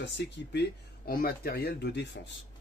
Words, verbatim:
à s'équiper en matériel de défense.